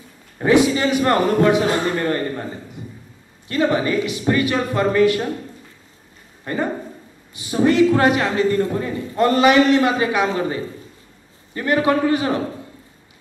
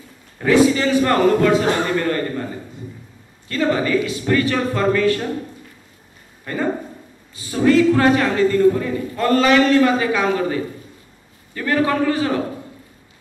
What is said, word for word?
रेसिडेन्समा हुनुपर्छ भन्ने मेरो अहिले मान्यता छ। किनभने स्पिरिचुअल फर्मेसन हैन सबै कुरा चाहिँ हामीले दिनु पर्यो नि, अनलाइनले मात्रै काम गर्दैन। त्यो मेरो कन्क्लुजन हो।